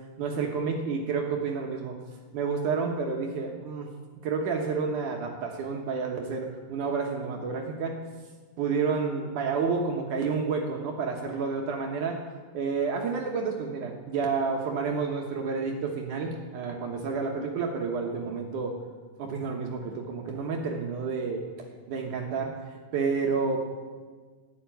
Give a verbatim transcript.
no es el cómic y creo que opino lo mismo. Me gustaron, pero dije, mmm, creo que al ser una adaptación, vaya, de ser una obra cinematográfica, pudieron, vaya, hubo como que ahí un hueco, ¿no? Para hacerlo de otra manera. Eh, a final de cuentas, pues mira, ya formaremos nuestro veredicto final uh, cuando salga la película, pero igual de momento opino lo mismo que tú, como que no me terminó de, de encantar, pero